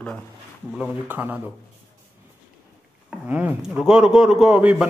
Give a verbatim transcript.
बोला मुझे खाना दो। हम्म रुको रुको रुको अभी बन